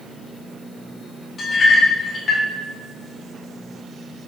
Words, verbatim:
(no speech)